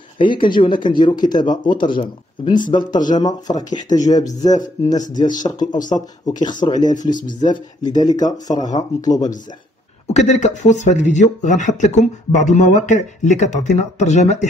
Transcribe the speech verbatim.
هي كنجيو هنا كنديرو كتابه وترجمه. بالنسبه للترجمه فراه كيحتاجوها بزاف الناس ديال الشرق الاوسط وكيخسروا عليها الفلوس بزاف، لذلك فراها مطلوبه بزاف. وكذلك في وصف هذا الفيديو غنحط لكم بعض المواقع اللي كتعطينا الترجمه